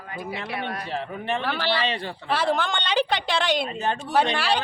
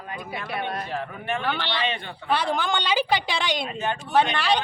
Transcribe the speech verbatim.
మమ్మల్ని కాదు మమ్మల్ని అడిగి కట్టారా ఏంది మరి